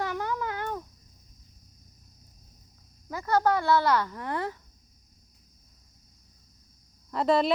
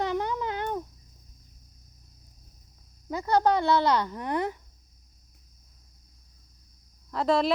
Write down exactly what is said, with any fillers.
ตามมามาเอาไม่เข้าบ้านเราล่ะฮะมาเดิน